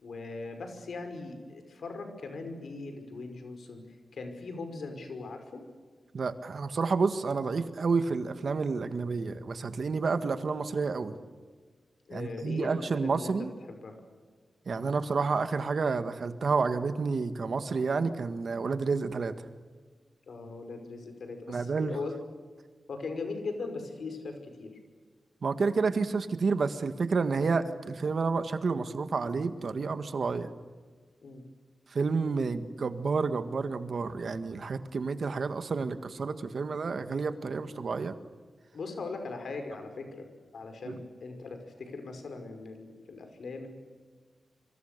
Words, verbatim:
وبس يعني اتفرج كمان ايه لدوين جونسون. كان في هوبز اند شو، عارفه؟ لا انا بصراحه بص، انا ضعيف قوي في الافلام الاجنبيه، بس هتلاقيني بقى في الافلام المصريه قوي. يعني آه، ايه اي اكشن الافلام اللي انت مصري. بتحبها؟ يعني انا بصراحه اخر حاجه دخلتها وعجبتني كمصري يعني كان ولاد رزق ثلاثة. اه، ولاد رزق تلاتة، انا بس ده ال- هو هو كان جميل جدا، بس فيه اسفاف كتير. ما هو كده كده فيه فلوس كتير، بس الفكره ان هي الفيلم انا شكله مصروف عليه بطريقه مش طبيعيه. مم. فيلم جبار جبار جبار، يعني الحاجات، كميه الحاجات اصلا اللي اتكسرت في الفيلم ده غاليه بطريقه مش طبيعيه. بص هقول لك على حاجة على فكرة، علشان انت لا تفتكر مثلا ان ال... في الافلام